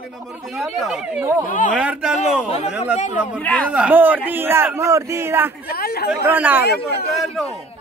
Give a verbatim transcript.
Una mordidita. No. Muérdalo. La mordida. Mordida, mordida. Ronaldo.